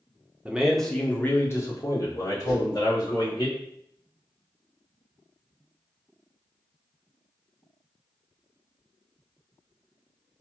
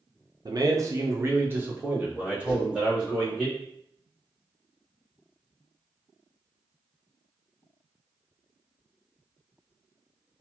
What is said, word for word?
The man seemed really disappointed when I told him that I was going in.